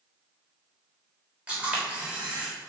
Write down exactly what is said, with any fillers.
(no speech)